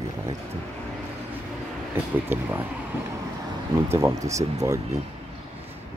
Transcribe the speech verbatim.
Virgolette. E poi te ne vai. Molte volte, se voglio,